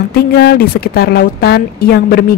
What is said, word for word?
tinggal di sekitar lautan yang bermigrasi